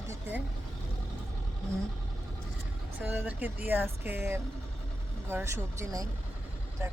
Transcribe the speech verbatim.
দিতে। হুম সো ওদেরকে দিয়ে আজকে ঘরে সবজি নাই,